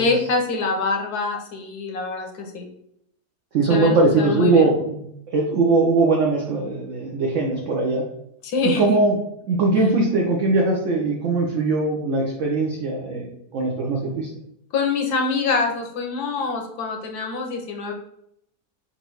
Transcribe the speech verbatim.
Cejas y la barba, sí, la verdad es que sí. Sí, son Se muy ven se ven parecidos. muy bien. Hubo, eh, hubo hubo buena mezcla de de de genes por allá. ¿Y Sí. cómo y con quién fuiste? ¿Con quién viajaste? ¿Y cómo influyó la experiencia, eh, con las personas que fuiste? Con mis amigas, nos fuimos cuando teníamos diecinueve